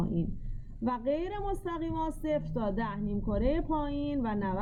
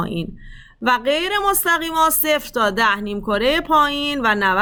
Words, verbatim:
پایین و غیر مستقیما صفر تا ده نیم کره پایین و نود